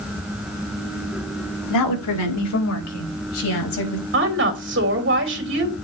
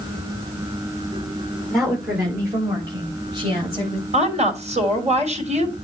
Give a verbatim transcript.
That would prevent me from working, she answered with... I'm not sore. Why should you?